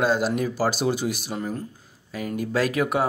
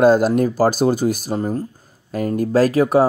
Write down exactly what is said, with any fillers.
అన్ని పార్ట్స్ కూడా చూపిస్తున్నాం మేము. అండ్ ఈ బైక్ యొక్క